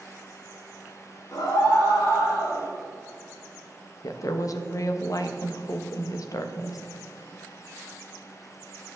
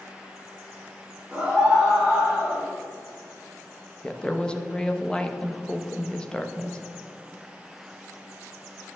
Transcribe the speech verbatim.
Yet there was a ray of light and hope in his darkness.